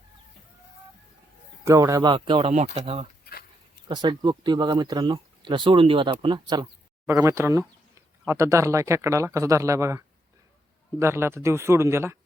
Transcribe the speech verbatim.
केवढा बघा केवढा मोठा आहे बघा. कसं बघतोय बघा मित्रांनो. त्याला सोडून देऊ आता आपण. चला बघा मित्रांनो आता धरलाय खेकडाला. कसं धरलाय बघा. धरला आता देऊ सोडून दिला.